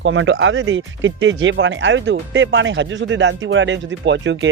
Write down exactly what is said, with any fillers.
કોમેન્ટો આવતી હતી કે તે જે પાણી આવ્યું હતું તે પાણી હજુ સુધી દાંતીવાડા ડેમ સુધી પહોંચ્યું કે